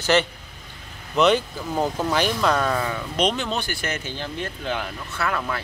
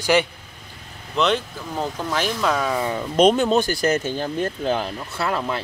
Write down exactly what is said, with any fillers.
xê. Với một con máy mà bốn mươi mốt xê xê thì anh em biết là nó khá là mạnh.